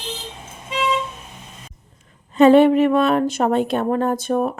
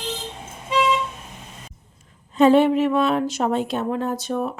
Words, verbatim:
Hello everyone, সবাই কেমন আছো?